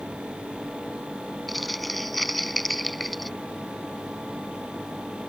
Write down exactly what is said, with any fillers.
(no speech)